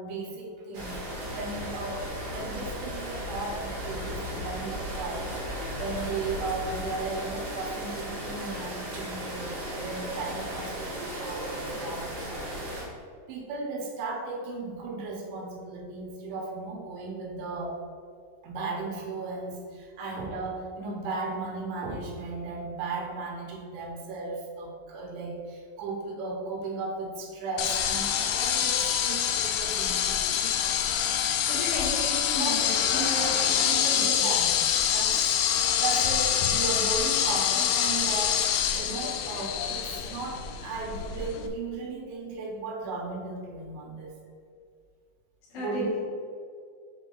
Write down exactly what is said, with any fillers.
basic things and uh, and this thing are activities and uh, when they uh, when they are like fourteen, fifteen, nineteen years when the time comes to be for exams, people will start taking good responsibility instead of you know going with the bad influence and uh, you know bad money management and bad managing themselves uh, c- like cope, uh, coping up with stress and all these things people do not. To be very honest, uh, people do that. That's that's a ve- very common and uh, you know uh, it's not. I like we usually think like what government is doing on this. What do you Starting. think?